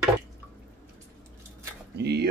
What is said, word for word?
Yeah.